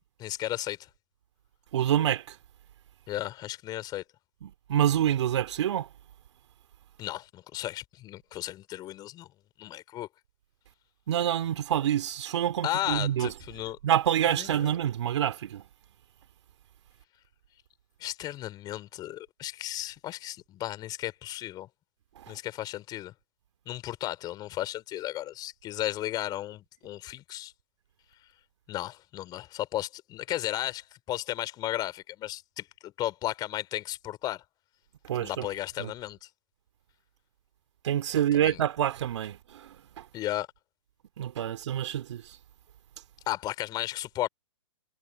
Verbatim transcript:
Nem sequer aceita. O da Mac? Yeah, acho que nem aceita. Mas o Windows é possível? Não, não consegues. Não consegues meter o Windows no, no MacBook. Não, não, não estou a falar disso. Se for num computador ah, Windows, tipo no... dá para ligar externamente uma gráfica. Externamente? Acho que, isso, acho que isso não dá, nem sequer é possível. Nem sequer faz sentido. Num portátil não faz sentido. Agora, se quiseres ligar a um, um fixo, não, não dá. Só posso te... Quer dizer, acho que posso ter mais que uma gráfica, mas tipo, a tua placa-mãe tem que suportar. Pois, não dá para ligar externamente. Tem que ser direto à placa-mãe. Já. Yeah. Não parece, é uma chatice. Há placas mais que suportam.